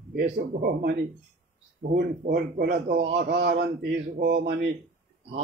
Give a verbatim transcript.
వేసుకోమని, స్పూన్ ఫోర్కులతో ఆహారం తీసుకోమని